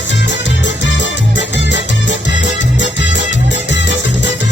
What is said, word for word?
(no speech)